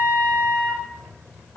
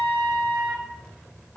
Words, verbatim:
(no speech)